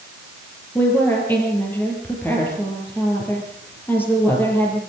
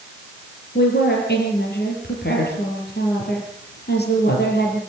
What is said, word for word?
We were, in a measure, prepared for it, however, as the weather had